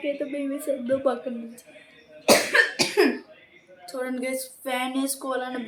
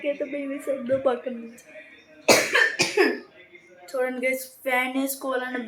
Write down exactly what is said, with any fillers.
అయితే మేమేసేద్దాం పక్కన నుంచి చూడండి గైస్, ఫ్యాన్ వేసుకోవాలన్న